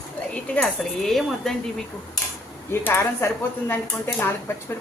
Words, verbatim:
లైట్గా, అసలు ఏం వద్దండి మీకు. ఈ కారం సరిపోతుంది అనుకుంటే నాలుగు పచ్చిమిరపకాయలు